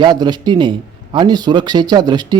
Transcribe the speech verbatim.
या दृष्टीने आणि सुरक्षेच्या दृष्टीने